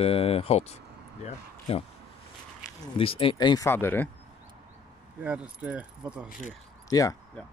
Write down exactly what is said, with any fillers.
Uh, hot. Ja. Ja. Oh. Dit is één vader, hè? Ja, dat is uh, wat al gezegd. Ja. Ja.